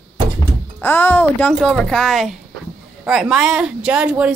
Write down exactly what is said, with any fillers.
Oh, dunked over Kai. All right, Maya, judge, what is